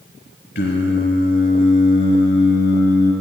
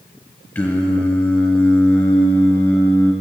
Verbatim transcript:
Do